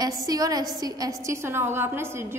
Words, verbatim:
S C और S C S T सुना होगा आपने,